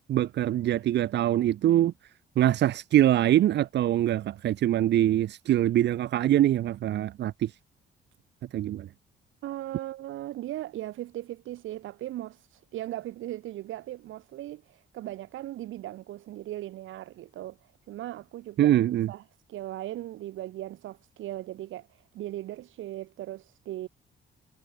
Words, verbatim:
bekerja tiga tahun itu ngasah skill lain atau enggak Kak? Kayak cuman di skill bidang Kakak aja nih yang Kakak latih atau gimana? Eee, dia ya fifty fifty sih, tapi most ya nggak fifty fifty juga, tapi mostly kebanyakan di bidangku sendiri linear gitu. Cuma aku juga Hmm, hmm. mengasah skill lain di bagian soft skill, jadi kayak di leadership, terus di